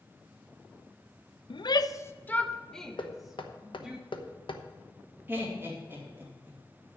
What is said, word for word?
Mister Penis, do